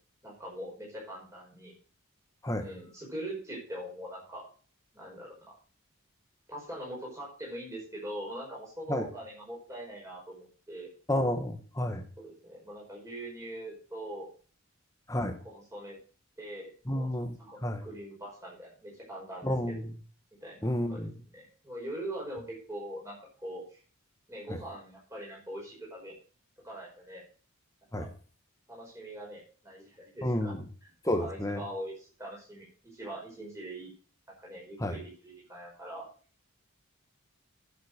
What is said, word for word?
なんかもうめっちゃ簡単に。はい。うん、作るって言ってももうなんか、なんだろうな。パスタの素買ってもいいんですけど、なんかもうそのはい。お金がもったいないなと思って、ああ、はい。そうですね。もうなんか牛乳とはい。コンソメって、うもうん、はい。クリームパスタみたいな、めっちゃ簡単ですけど、うん、みたいなとかですうん、ね。もう夜はでも結構なんかこう、ね、ごはい。飯やっぱりなんか美味しく食べとかないとね、なんかはい。楽しみがね、ないじゃないですか。うん。そうでまあ一番すね。美味しい楽しみ、一番一日でいい、なんかね、ゆっくはい。りできる時間やから、